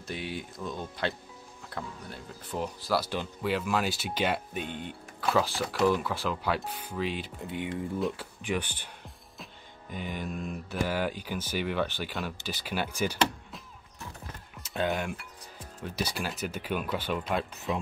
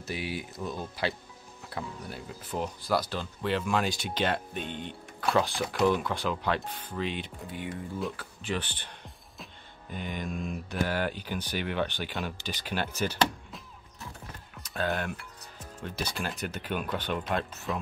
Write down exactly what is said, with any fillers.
the little pipe, I can't remember the name of it before, so that's done. We have managed to get the cross coolant crossover pipe freed. If you look just in there, you can see we've actually kind of disconnected. Um, we've disconnected the coolant crossover pipe from